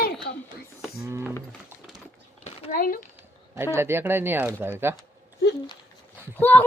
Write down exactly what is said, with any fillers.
એટલે તે એકડા નહીં આવડતા હોય કા